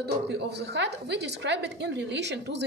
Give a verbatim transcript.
The top of the head, we describe it in relation to the